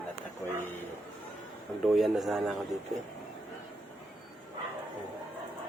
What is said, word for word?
At ako'y magduyan na sana ako dito eh.